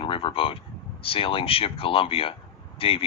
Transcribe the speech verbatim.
riverboat, sailing ship Columbia, Davie.